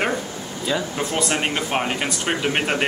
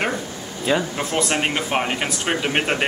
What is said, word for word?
Yeah. Before sending the file, you can strip the metadata.